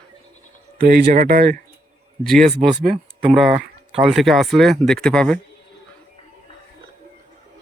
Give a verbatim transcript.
তো এই জায়গাটায় জিএস বসবে, তোমরা কাল থেকে আসলে দেখতে পাবে।